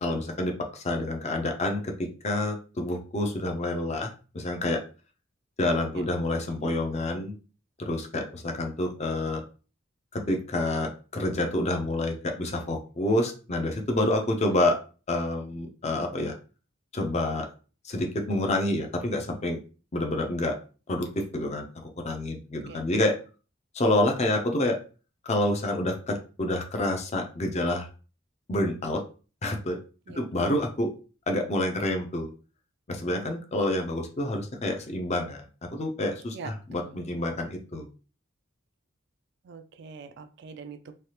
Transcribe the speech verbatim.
Kalau misalkan dipaksa dengan keadaan ketika tubuhku sudah mulai lelah, misalkan kayak jalan tuh udah mulai sempoyongan, terus kayak misalkan tuh, eee, ketika kerja tuh udah mulai nggak bisa fokus, nah dari situ baru aku coba, mmm, eee, apa ya, coba sedikit mengurangi ya, tapi nggak sampai bener-bener nggak produktif gitu kan, aku kurangin gitu kan. Jadi kayak seolah-olah kayak aku tuh kayak kalau misalkan udah ker udah kerasa gejala burnout itu baru aku agak mulai ngerem tuh. Nah sebenarnya kan kalau yang bagus itu harusnya kayak seimbang kan, aku tuh kayak Ya, susah buat menyeimbangkan itu. oke oke, dan itu